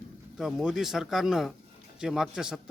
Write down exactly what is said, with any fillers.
तर मोदी सरकारनं जे मागच्या सत्ता